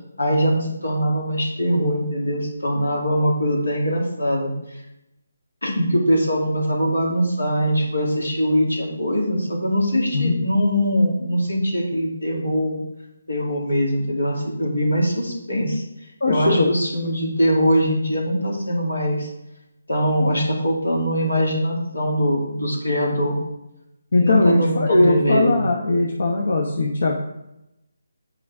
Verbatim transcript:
Aí já não se tornava mais terror, entendeu? Se tornava uma coisa até engraçada. Que o pessoal começava a bagunçar, a gente foi assistir o It a coisa, só que eu não assisti, não, não, não senti aquele terror, terror mesmo, entendeu? Assim, eu vi mais suspense. Eu Oxe, acho que os filmes de terror hoje em dia não tá sendo mais tão, acho que tá faltando imaginação do, dos criadores. Não então, tá eu ia te, dando fa- eu ia tanto te medo. falar, eu ia te falar um negócio. E, Thiago,